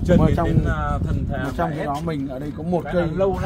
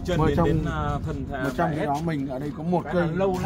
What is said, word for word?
Chân đến, đến thân một trong đó mình ở đây có một cây